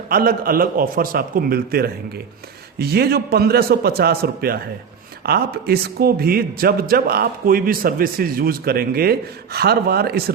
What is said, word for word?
अलग अलग ऑफर्स आपको मिलते रहेंगे। ये जो पंद्रह सौ पचास रुपया है, आप इसको भी जब जब आप कोई भी सर्विसेज यूज करेंगे हर बार इस